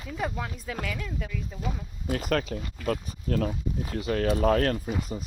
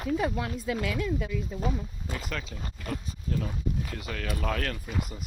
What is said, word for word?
I think that one is the man and there is the woman. Exactly, but you know, if you say a lion, for instance,